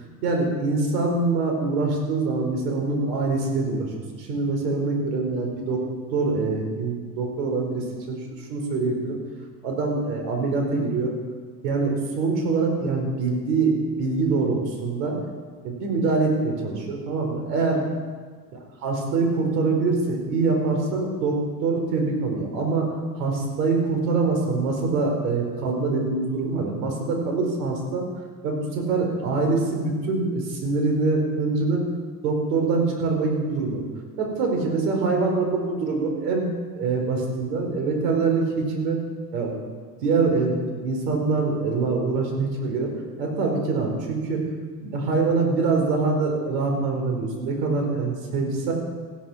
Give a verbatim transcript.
Yani insanla uğraştığın zaman mesela onun ailesiyle de uğraşıyorsun. Şimdi mesela örnek verelim, yani bir doktor e, in- doktor olan birisi için şu- şunu söyleyebilirim. Adam e, ameliyata giriyor. Yani sonuç olarak yani bildiği bilgi doğrultusunda e, bir müdahale etmeye çalışıyor, tamam mı? Eğer ya hastayı kurtarabilirse, iyi yaparsa doktor tebrik alıyor. Ama hastayı kurtaramazsa, masada e, kalma dediğimiz durum var ya, masada kalırsa hasta, ve bu sefer ailesi bütün sinirini, hıncını doktordan çıkarma gibi bir durum yok. Ya tabii ki mesela hayvanlarda bu durum yok. En e, basitinden e, veterinerlik hekimi e, diğer e, insanlarla uğraşan hekime göre ya tabii ki rahat. Çünkü e, hayvana biraz daha da rahat davranabiliyorsun. Ne kadar yani sevsen